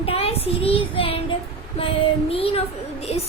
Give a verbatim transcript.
entire series and my mean of this